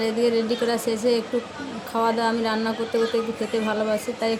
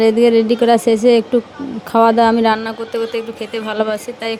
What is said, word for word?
এদিকে রেডি করা শেষে একটু খাওয়া দাওয়া, আমি রান্না করতে করতে একটু খেতে ভালোবাসি, তাই